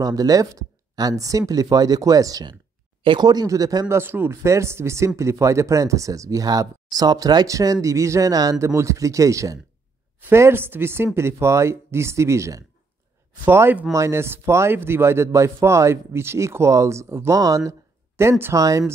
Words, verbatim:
from the left and simplify the question. According to the PEMDAS rule, first we simplify the parentheses. We have subtraction, division, and multiplication. First we simplify this division. five minus five divided by five, which equals one, then times